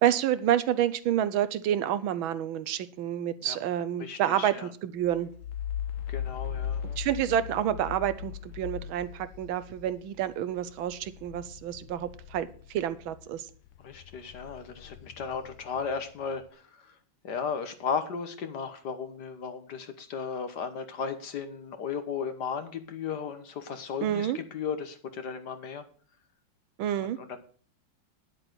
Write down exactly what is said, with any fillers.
Weißt du, manchmal denke ich mir, man sollte denen auch mal Mahnungen schicken mit, Ja, ähm, richtig, ja. Bearbeitungsgebühren. Genau, ja. Ich finde, wir sollten auch mal Bearbeitungsgebühren mit reinpacken dafür, wenn die dann irgendwas rausschicken, was was überhaupt fei fehl am Platz ist. Richtig, ja. Also, das hat mich dann auch total erst mal, ja, sprachlos gemacht, warum äh, warum das jetzt da auf einmal dreizehn Euro Mahngebühr und so Mhm. Versäumnisgebühr, das wurde ja dann immer mehr. Und Mhm. und dann